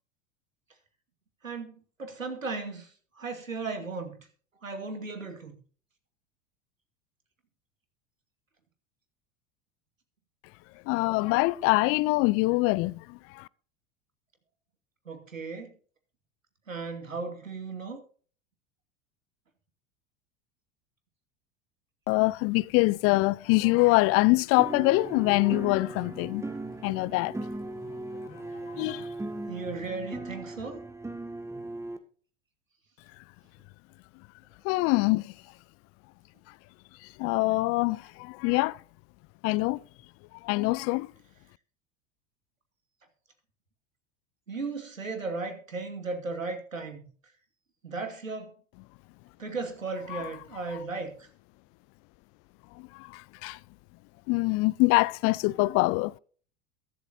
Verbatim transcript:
And but sometimes I fear I won't. I won't be able to. Uh, but I know you will. Okay. And how do you know? Uh, because uh, you are unstoppable when you want something. I know that. You really think so? Hmm. Uh, yeah, I know. I know so. You say the right thing at the right time. That's your biggest quality I, I like. Hmm. That's my superpower.